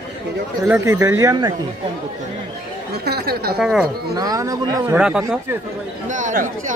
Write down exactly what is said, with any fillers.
এগুলো কি বেলজিয়াম নাকি? কত না না বললাম ওরা কত?